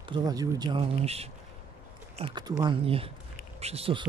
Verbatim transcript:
prowadziły działalność aktualnie przystosowaną.